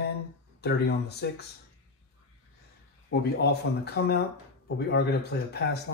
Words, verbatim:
ten, thirty on the six. We'll be off on the come out, but we are going to play a pass line.